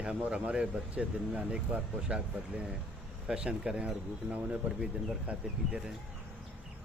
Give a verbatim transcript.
हम और हमारे बच्चे दिन में अनेक बार पोशाक बदलें, फैशन करें और भूख न होने पर भी दिन भर खाते पीते रहें।